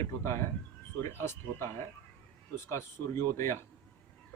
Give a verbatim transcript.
होता है, सूर्य अस्त होता है तो उसका सूर्योदय